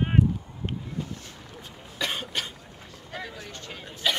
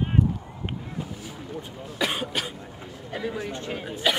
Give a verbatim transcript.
Everybody's changed.